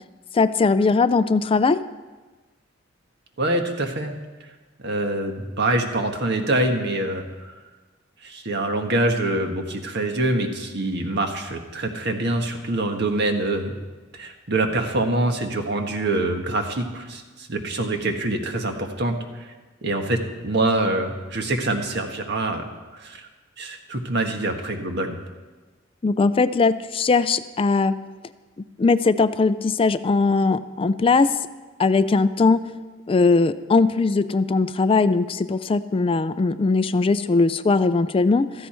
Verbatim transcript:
Ça te servira dans ton travail? Ouais, tout à fait. Euh, pareil, je ne vais pas rentrer en détail, mais euh, c'est un langage euh, bon, qui est très vieux, mais qui marche très très bien, surtout dans le domaine euh, de la performance et du rendu euh, graphique. La puissance de calcul est très importante. Et en fait, moi, euh, je sais que ça me servira euh, toute ma vie après, globalement. Donc en fait, là, tu cherches à mettre cet apprentissage en, en place avec un temps euh, en plus de ton temps de travail. Donc c'est pour ça qu'on a on, on échangeait sur le soir éventuellement.